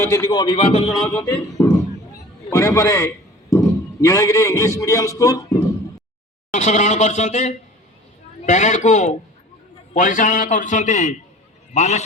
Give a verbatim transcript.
अतिथिको अभिवादन जनाउँछौं। परे परे Nilgiri English medium school अंशग्रहण करछन्ते। Parade को परिचालन करछन्ते।